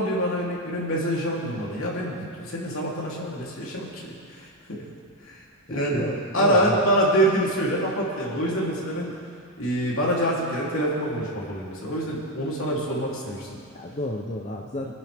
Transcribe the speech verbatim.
diyor bana örnek veriyor, mesajlaşalım durmadı. Ya ben senin sabahtan aşağıda mesajlaşalım ki. Yani ara, bana derdini söyle, kapat yani. O yüzden mesela ben e, bana cazip gelen telefonla konuşmak oluyor mesela. O yüzden onu sana bir sormak istemiştim. Ya doğru doğru abi. Zaten